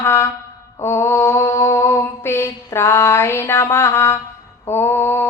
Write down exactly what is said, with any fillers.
ॐ पित्राय नमः। ॐ